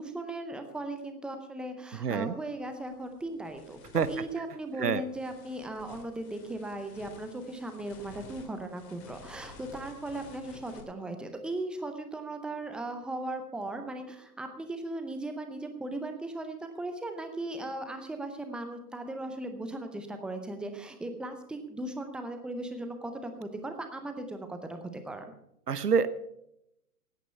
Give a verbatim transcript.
দূষণের ফলে কিন্তু আসলে আ হ্যাঁ। হয়ে গেছে এখন তিন টা ঋতু। তো এই যে আপনি হ্যাঁ। বললেন যে আপনি আ অন্যদের দেখে বা এই যে আপনার চোখের সামনে এরকম একটা দুর্ঘটনা ঘটলো। তো তার ফলে আপনি আসলে সচেতন হয়েছে। তো এই সচেতনতার আ হওয়ার পর মানে আপনি কি শুধু নিজে বা নিজের পরিবারকে সচেতন করেছেন? নাকি আ আশেপাশে মানুষ তাদেরও আসলে বোঝানোর চেষ্টা করেছেন যে এই প্লাস্টিক দূষণটা আমাদের পরিবেশের জন্য কতটা ক্ষতিকর বা আমাদের জন্য কতটা ক্ষতিকর? আসলে